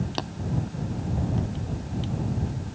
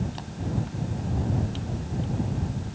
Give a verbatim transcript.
(no speech)